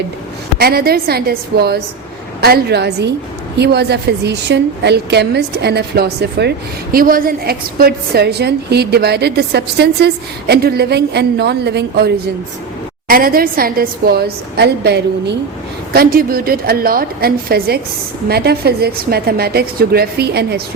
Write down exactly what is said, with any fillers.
Another scientist was Al-Razi. He was a physician, alchemist and a philosopher. He was an expert surgeon. He divided the substances into living and non-living origins. Another scientist was Al-Biruni. Contributed a lot in physics, metaphysics, mathematics, geography and history.